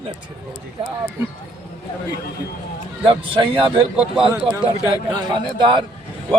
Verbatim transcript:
जब सैया भेल कोतवाल तो अपना थानेदार